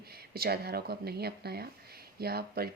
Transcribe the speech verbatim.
विचारधारा को अब नहीं अपनाया या